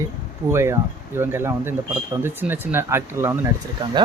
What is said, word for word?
பூவையா இவங்க எல்லாம் வந்து இந்த படத்தில் வந்து சின்ன சின்ன ஆக்டரில் வந்து நடிச்சிருக்காங்க.